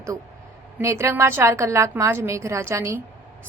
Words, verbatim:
હતું. નેત્રંગમાં ચાર કલાકમાં જ મેઘરાજાની